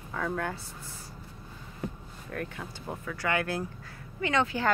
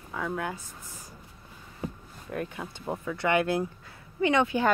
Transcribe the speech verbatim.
armrests. Very comfortable for driving. Let me know if you have